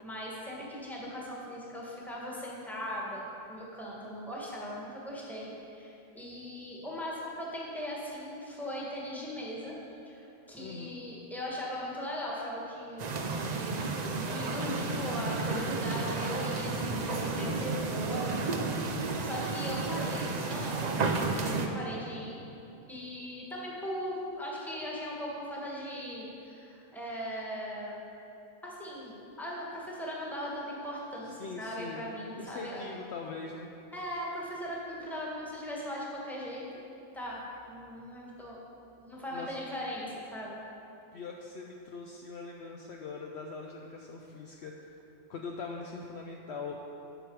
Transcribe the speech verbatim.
Mas sempre que tinha educação física eu ficava sentada no meu canto, eu não gostava, eu nunca gostei. E o máximo que eu tentei assim foi tênis de mesa, que eu achava muito legal, foi algo que talvez, né? É, a professora me tratava como se eu estivesse lá de qualquer jeito. Tá, não, tô, não faz muita diferença, sabe? Pior que você me trouxe uma lembrança agora das aulas de educação física. Quando eu tava no ensino fundamental,